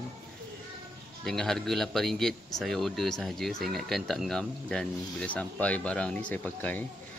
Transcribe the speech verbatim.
Dengan harga lapan ringgit saya order sahaja. Saya ingatkan tak ngam, dan bila sampai barang ni saya pakai